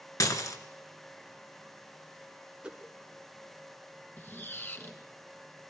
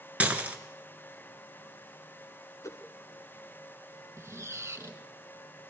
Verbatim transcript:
(no speech)